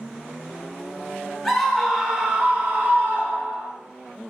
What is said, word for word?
(no speech)